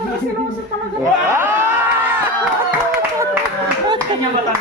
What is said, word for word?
Kasi talaga.